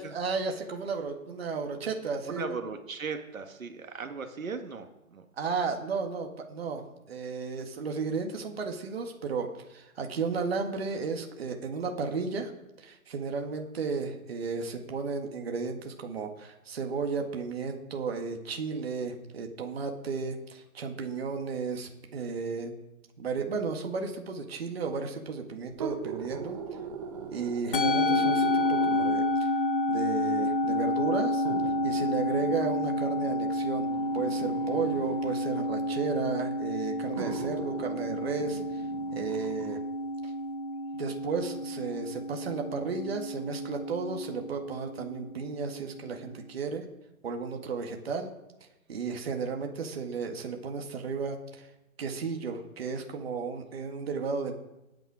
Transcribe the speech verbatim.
Ah, ya sé, como una, bro, una brocheta. Una ¿sí? brocheta, sí, algo así es, no, no. Ah, no, no, pa- no. eh, es- los ingredientes son parecidos, pero aquí un alambre es eh, en una parrilla. Generalmente eh, se ponen ingredientes como cebolla, pimiento, eh, chile, eh, tomate, champiñones. Eh, vari- bueno, son varios tipos de chile o varios tipos de pimiento, dependiendo. Y generalmente son ese tipo como de, de, de verduras y se le agrega una carne a elección. Puede ser pollo, puede ser arrachera, eh, carne de cerdo, carne de res. eh, Después se, se pasa en la parrilla, se mezcla todo, se le puede poner también piña si es que la gente quiere o algún otro vegetal. Y generalmente se le, se le pone hasta arriba quesillo, que es como un, un derivado